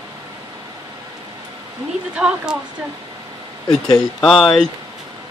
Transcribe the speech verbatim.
You need to talk, Austin. Okay, hi.